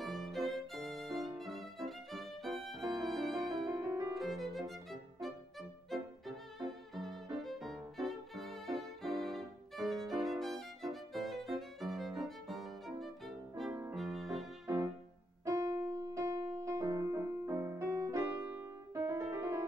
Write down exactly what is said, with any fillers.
(no speech)